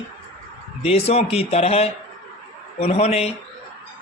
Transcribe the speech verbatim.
देशों की तरह उन्होंने